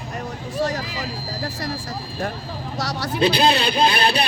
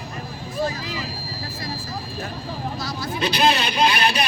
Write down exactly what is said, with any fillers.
ايوه القصير خالص ده ده في سنه سته لا والله العظيم.